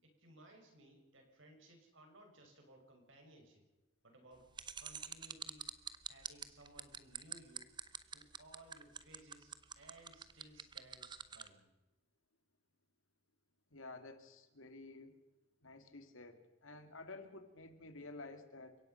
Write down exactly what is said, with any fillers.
It reminds me that friendships are not just about companionship, but about continuity, having someone who knew you through all your phases and still stands by you. Yeah, that's very nicely said. And adulthood made me realize that